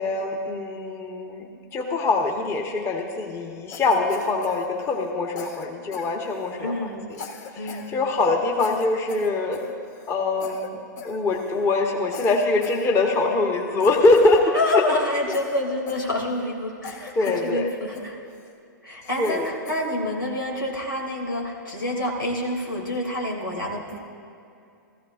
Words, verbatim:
嗯，就不好的一点是感觉自己一下子被放到一个特别陌生的环境，就完全陌生的环境。就是好的地方就是，嗯、呃，我我我现在是一个真正的少数民族。真的真的少数民族。对对。哎，那那你们那边就是他那个直接叫 Asian food， 就是他连国家都不